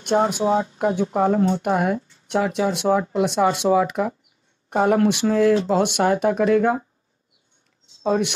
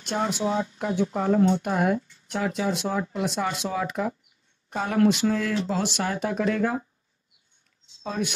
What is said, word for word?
चार सौ आठ का जो कॉलम होता है, चार चार सौ आठ प्लस आठ सौ आठ का कॉलम, उसमें बहुत सहायता करेगा। और इस